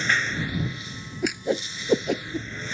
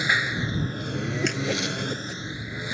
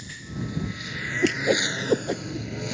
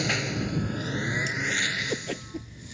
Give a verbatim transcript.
(no speech)